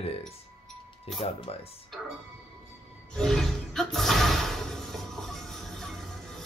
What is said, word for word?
It is. Take out device.